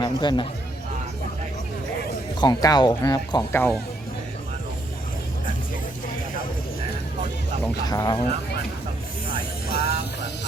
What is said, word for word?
เพื่อนนะของเก่านะครับของเก่ารองเท้า